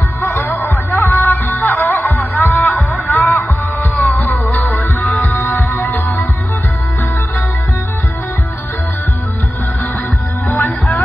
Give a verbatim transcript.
(no speech)